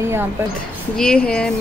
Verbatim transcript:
यहाँ पर ये है